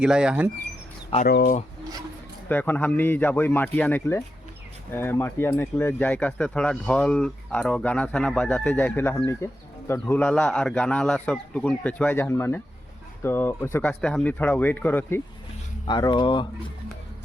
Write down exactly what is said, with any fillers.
গিলাই আহেন আর তো এখন আমি যাবই মাটিয়া নেকলে মাটিয়া নেকলে যাই কাছতে থোড়া ঢোল আর গানা সানা বাজাতে যাই ফেলা हमनी तो ढोलाला और गानाला सब टुकुन पेछवाए जहन माने तो उस कास्ते हमने थोड़ा वेट करो थी और